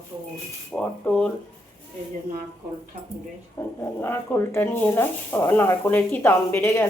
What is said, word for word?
পটল পটল এই যে নারকল ঠাকুরের নারকলটা নিয়ে এলাম। নারকলের কি দাম বেড়ে গেল।